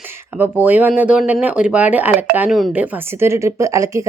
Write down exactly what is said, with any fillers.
അപ്പോൾ പോയി വന്നതുകൊണ്ട് തന്നെ ഒരുപാട് അലക്കാനും ഉണ്ട്. ഫസ്റ്റത്തെ ഒരു ട്രിപ്പ് അലക്കി